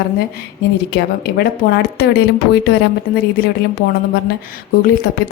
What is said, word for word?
പറഞ്ഞ് ഞാൻ ഇരിക്കുക. അപ്പം എവിടെ പോകണം, അടുത്ത് എവിടെയെങ്കിലും പോയിട്ട് വരാൻ പറ്റുന്ന രീതിയിൽ എവിടെയെങ്കിലും പോകണമെന്ന് പറഞ്ഞ് ഗൂഗിളിൽ തപ്പി